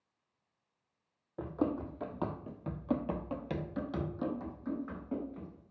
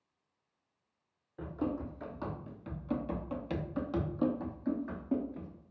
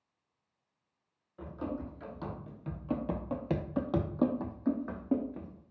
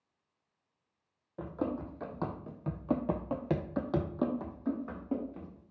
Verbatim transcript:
(no speech)